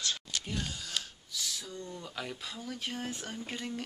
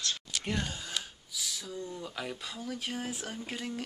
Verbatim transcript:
Yeah, so I apologize, I'm getting